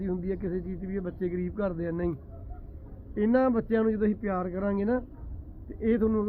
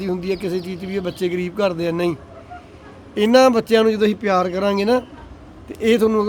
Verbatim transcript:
ਹੁੰਦੀ ਹੈ ਕਿਸੇ ਚੀਜ਼ ਵੀ, ਬੱਚੇ ਗਰੀਬ ਘਰ ਦੇ ਆ। ਨਹੀਂ, ਇਹਨਾਂ ਬੱਚਿਆਂ ਨੂੰ ਜਦੋਂ ਅਸੀਂ ਪਿਆਰ ਕਰਾਂਗੇ ਨਾ, ਤੇ ਇਹ ਤੁਹਾਨੂੰ